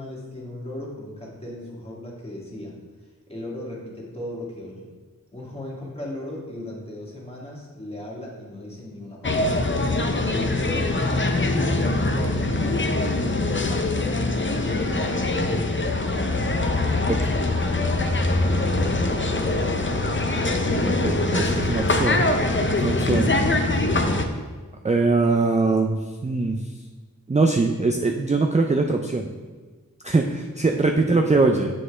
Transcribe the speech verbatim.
Una vez tiene un loro con un cartel en su jaula que decía: el loro repite todo lo que oye. Un joven compra el loro y durante dos semanas le habla y no dice ni una palabra. Is that her thing? Eh, hmm, no, sí, es, eh, yo no creo que haya otra opción. Sí, repite lo que oye.